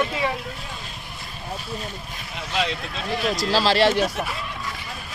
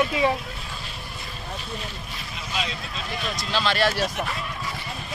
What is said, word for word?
చిన్న మర్యాద చేస్తాం.